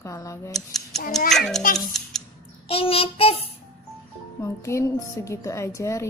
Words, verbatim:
kalah guys. Kalah tes. Ini tes. Mungkin segitu aja